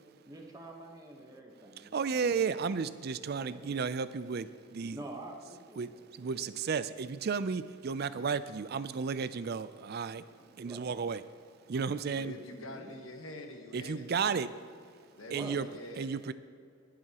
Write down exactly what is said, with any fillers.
You're trying my hand and everything. Oh yeah, yeah. I'm just just trying to, you know, help you with the no, with with success. If you tell me, yo, Mac, will write for you, I'm just gonna look at you and go, all right, and just walk away. You know what I'm saying? If you got it in your head, if you got it in your in your